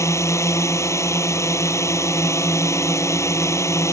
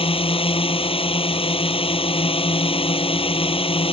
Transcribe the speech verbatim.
(no speech)